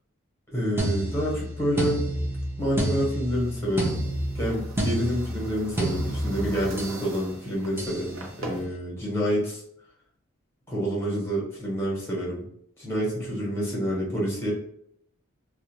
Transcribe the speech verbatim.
Ee, daha çok böyle macera filmlerini severim. Hem gerilim filmlerini severim. İçinde bir gerginlik olan filmleri severim. Ee, cinayet kovalamacılı filmler severim. Cinayetin çözülmesini, hani polisiye